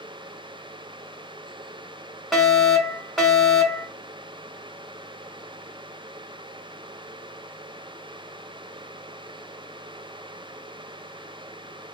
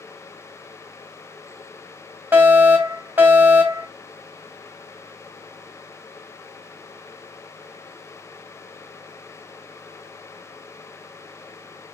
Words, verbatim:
(no speech)